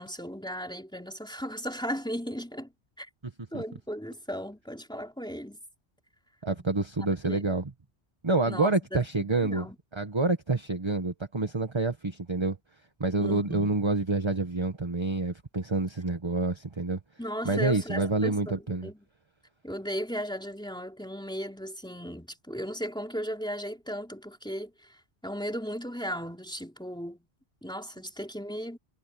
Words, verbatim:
no seu lugar aí para ir na sua, com a sua família. Estou à disposição, pode falar com eles. A África do Sul deve ser Aí, legal. Não, agora nossa, que tá deve ser chegando, legal. agora que tá chegando, tá começando a cair a ficha, entendeu? Mas eu, eu, eu não Uhum. gosto de viajar de avião também, aí eu fico pensando nesses negócios, entendeu? Nossa, Mas é eu isso, sou vai essa valer muito a pessoa pena. também. Eu odeio viajar de avião, eu tenho um medo, assim, tipo, eu não sei como que eu já viajei tanto, porque é um medo muito real, do tipo, nossa, de ter que me